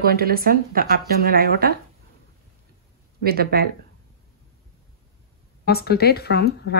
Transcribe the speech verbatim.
going to listen the abdominal aorta with the bell. Auscultate from right.